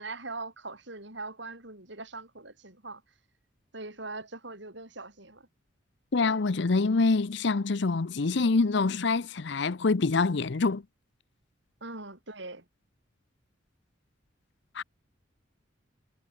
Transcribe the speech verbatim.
来还要考试，你还要关注你这个伤口的情况，所以说之后就更小心了。对呀，我觉得因为像这种极限运动摔起来会比较严重。嗯，对。